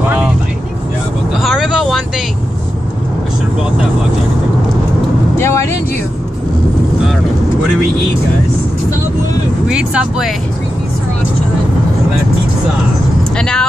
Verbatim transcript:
Um, yeah, about that. Harvey about one thing. I should have bought that black jacket thing. Yeah, why didn't you? I don't know. What do we eat, guys? Subway. We eat Subway. Three-piece sriracha. That pizza. And now